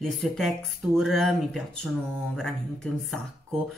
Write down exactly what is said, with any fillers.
le sue texture mi piacciono veramente un sacco,